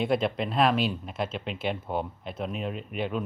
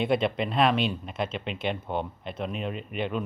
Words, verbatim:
นี่ก็จะเป็นห้ามิลนะครับจะเป็นแกนผอมไอ้ตัวนี้เราเรียกรุ่น